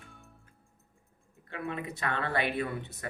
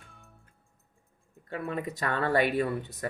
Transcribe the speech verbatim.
ఇక్కడ మనకి channel ID ఉంది చూసారా.